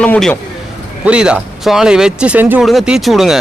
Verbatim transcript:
முடியும். புரியுதா? ஸோ ஆளை வச்சு செஞ்சு விடுங்க, தீச்சு விடுங்க.